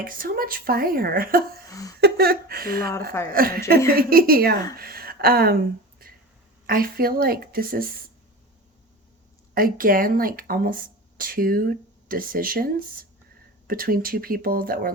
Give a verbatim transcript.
like so much fire. A lot of fire energy. Yeah. Um, I feel like this is, again, like almost two decisions between two people that were